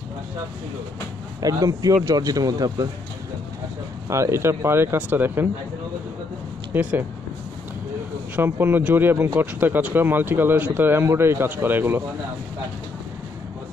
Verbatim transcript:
একদম পিওর জর্জেটের মধ্যে আপনার। আর এটার পাড়ের কাজটা দেখেন, ঠিক আছে, সম্পূর্ণ জরি এবং কট সুতায় কাজ করা, মাল্টি কালারের সুতার এমব্রয়ডারি কাজ করা এগুলো।